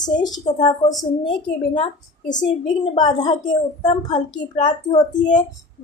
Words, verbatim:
श्रेष्ठ कथा को सुनने के बिना किसी विघ्न बाधा के उत्तम फल की प्राप्ति होती है।